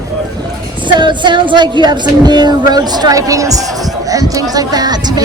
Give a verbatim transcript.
So it sounds like you have some new road striping and, and things like that to make